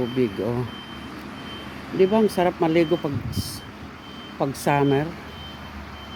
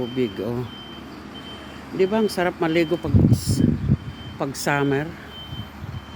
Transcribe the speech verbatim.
Tubig, oh. Di ba ang sarap maligo pag pag summer?